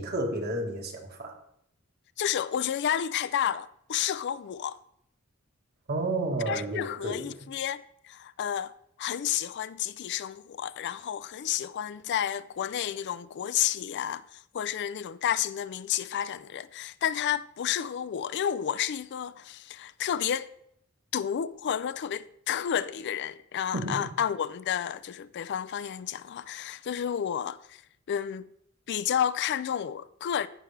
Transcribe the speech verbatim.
特别的你的想法？就是我觉得压力太大了，不适合我。它哦，适合一也对。些呃很喜欢集体生活，然后很喜欢在国内那种国企呀、或者是那种大型的民企发展的人，但它不适合我，因为我是一个特别独或者说特别特的一个人。然后按按我们的就是北方方言讲的话，就是我嗯比较看重我个